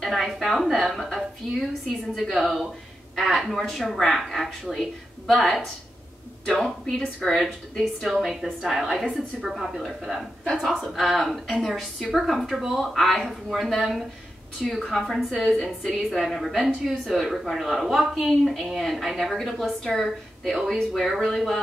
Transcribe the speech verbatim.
and I found them a few seasons ago at Nordstrom Rack actually, but don't be discouraged, they still make this style. I guess it's super popular for them. That's awesome. Um, and they're super comfortable. I have worn them to conferences in cities that I've never been to, so it required a lot of walking, and I never get a blister. They always wear really well.